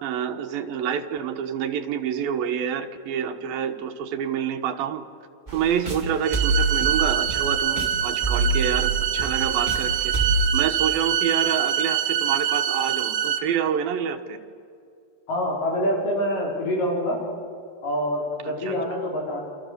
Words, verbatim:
अ, ज़ि life पे मतलब ज़िंदगी इतनी बिज़ी हो गई है यार कि अब जो है दोस्तों से भी मिल नहीं पाता हूँ। तो मैं यही सोच रहा था कि तुमसे मिलूँगा, अच्छा हुआ तुम आज कॉल किया यार, अच्छा लगा बात करके। मैं सोच रहा हूँ कि यार अगले हफ़्ते तुम्हारे पास आ जाऊँ, तुम फ्री रहोगे ना अगले हफ़्ते? हाँ, अगले हफ्ते मैं फ्री रहूँगा और जब भी अच्छा, आना अच्छा। तो बताना।